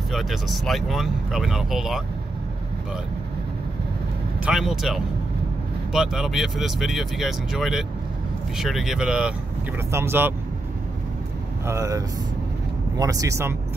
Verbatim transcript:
I feel like there's a slight one, probably not a whole lot, but time will tell. But that'll be it for this video. If you guys enjoyed it, be sure to give it a give it a thumbs up. Uh, if you want to see some